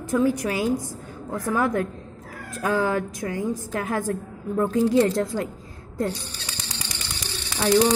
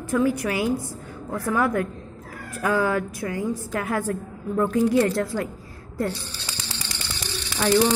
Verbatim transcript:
Tomy Trains or some other uh, trains that has a broken gear just like this. Uh, you won't